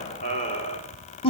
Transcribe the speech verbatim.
(no speech)